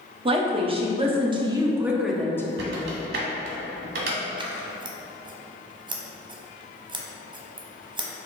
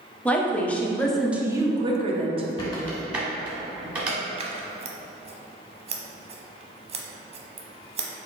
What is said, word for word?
Likely she listened to you quicker than to me.